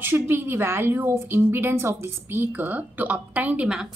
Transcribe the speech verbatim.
should be the value of impedance of the speaker to obtain the maximum